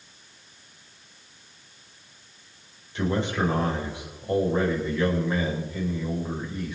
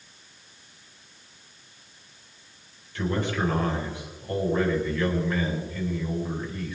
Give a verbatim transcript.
To Western eyes, already the young men in the older East